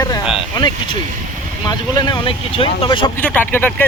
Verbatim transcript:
অনেক কিছুই মাছ বলে না অনেক কিছুই, তবে সবকিছু টাটকা টাটকা